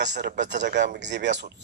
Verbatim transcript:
ከስር በተደጋጋሚ ጊዜ ቢያስወጡት